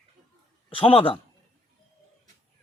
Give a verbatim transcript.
সমাধান।